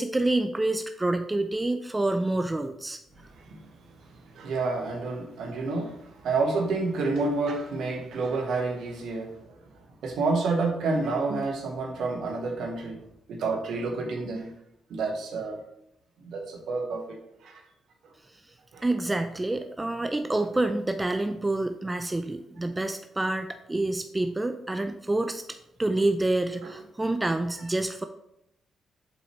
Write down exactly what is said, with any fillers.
Drastically increased productivity for more roles. Yeah, and on- and you know, I also think remote work made global hiring easier. A small startup can now hire someone from another country without relocating them. That's uh, that's a perk of it. Exactly. Uh, it opened the talent pool massively. The best part is people aren't forced to leave their hometowns just for